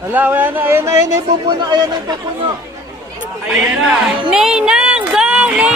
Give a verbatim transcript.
Ala, ayan na, ayan na, ayan na yung pupuno, ayan na yung pupuno. Ayan na. Ninang, go!